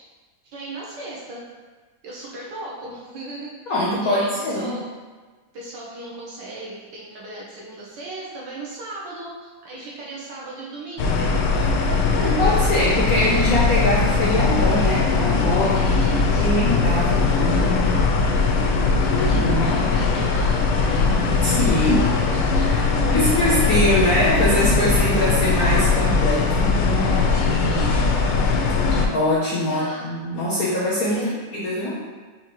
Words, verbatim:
Pra ir na sexta. Eu super topo. Pronto, pode Porque o ser. pessoal, pessoal que não consegue, que tem que trabalhar de segunda a sexta, vai no sábado. Aí ficaria o sábado e o domingo. É, pode ser, porque a gente já pegava o feriadão, né? Na boa, Isso. emendava tudo. Aí não é, aí é caos, né? Sim. Por isso que eu estimo, né? Fazer as coisinhas para ser mais completo. Sim. Ótimo, ótimo. Nossa, então vai ser muito Mas, comida, viu?